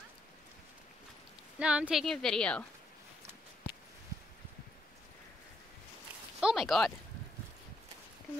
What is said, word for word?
No, I'm taking a video. Oh my god. Come